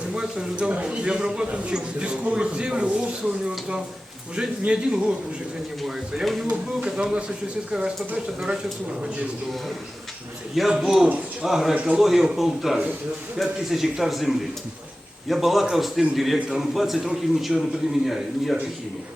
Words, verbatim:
Занимается уже давно. Я обрабатываю чем? Дискует землю, овцы у него там. Уже не один год уже занимается. Я у него был, когда у нас еще сельское господарство, дорачья служба действовала. Я був агроекологія в Полтаві, п'ять тисяч гектар землі. Я балакав з тим директором, двадцять років нічого не приміняє, ніяких хімій.